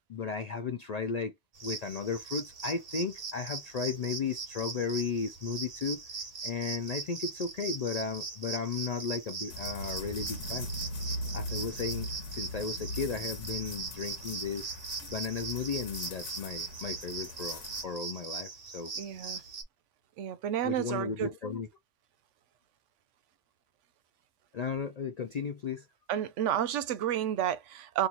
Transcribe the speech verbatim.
but I haven't tried like with another fruits. I think I have tried maybe strawberry smoothie too, and I think it's okay. But um, but I'm not like a big, uh, really big fan. As I was saying, since I was a kid, I have been drinking this banana smoothie, and that's my my favorite for all- for all my life. So, Yeah, yeah. which Bananas one are would you good tell for. me? No, no, uh, continue, please. And no, I was just agreeing that